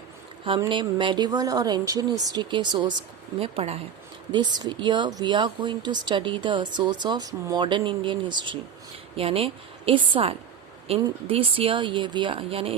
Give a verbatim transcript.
हमने मेडिवल और ancient history के सोर्स में पढ़ा है। This year we are going to study the source of modern Indian history. यानी इस साल इन दिस ईयर ये वी आर यानी